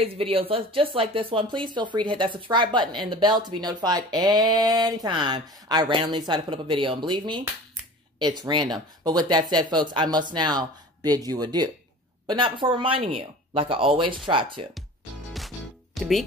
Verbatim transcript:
videos just like this one, please feel free to hit that subscribe button and the bell to be notified anytime I randomly decide to put up a video. And believe me, it's random. But with that said, folks, I must now bid you adieu. But not before reminding you, like I always try to, to be